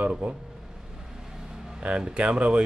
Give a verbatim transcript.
இருக்கும். And camera